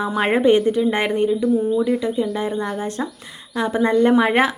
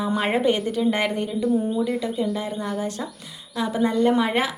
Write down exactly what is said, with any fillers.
മഴ പെയ്തിട്ടുണ്ടായിരുന്നു, ഇരുണ്ട് മൂടിയിട്ടൊക്കെ ഉണ്ടായിരുന്നു ആകാശം. അപ്പം നല്ല മഴ